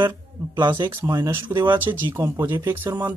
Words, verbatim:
plus x minus two দেওয়া আছে জি compose F x এর মান